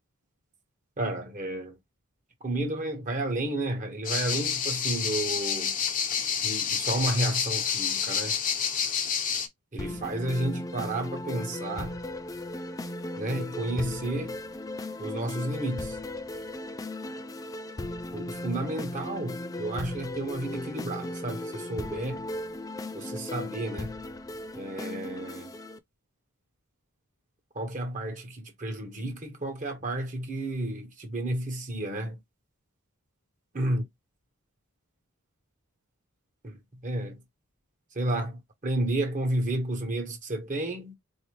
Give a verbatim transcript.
Cara, é, com medo vai, vai além, né? Ele vai além, tipo assim, do, de, de só uma reação física, né? Ele faz a gente parar para pensar, né? E conhecer os nossos limites. O fundamental, eu acho, é ter uma vida equilibrada, sabe? Se souber, você saber, né? É, qual que é a parte que te prejudica e qual que é a parte que, que te beneficia, né? É, sei lá, aprender a conviver com os medos que você tem